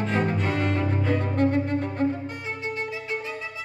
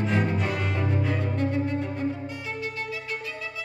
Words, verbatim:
(no speech)